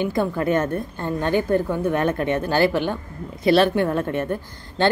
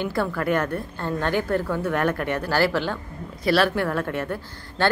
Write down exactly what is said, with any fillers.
Income கிடையாது and நிறைய பேருக்கு வந்து வேலை கிடையாது. நிறைய பேரில் எல்லாருக்குமே வேலை கிடையாது. நிறைய